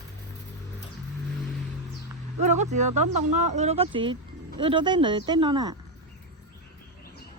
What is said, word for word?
ưa đâu có gì là tóm tông nó ưa đâu có gì ưa đâu tới nửa tới nó nè